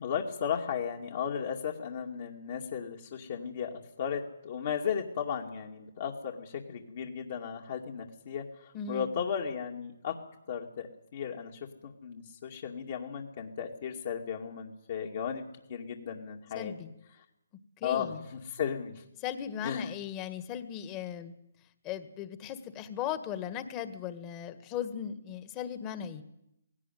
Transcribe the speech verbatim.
والله بصراحة يعني آه للأسف أنا من الناس اللي السوشيال ميديا أثّرت وما زالت طبعًا يعني بتأثّر بشكل كبير جدًا على حالتي النفسية، اهم. ويعتبر يعني أكتر تأثير أنا شُفته من السوشيال ميديا عمومًا كان تأثير سلبي عمومًا في جوانب كتير جدًا من سلبي، حياتي. آه أوكي. سلبي. سلبي بمعنى إيه؟ يعني سلبي آمم، آآ ب بتحس بإحباط والّا نكد والّا حزن؟ يعني سلبي بمعنى إيه؟